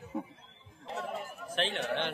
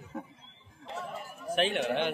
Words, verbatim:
सही लग रहा है।